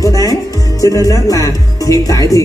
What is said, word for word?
có tháng. Cho nên đó là hiện tại thì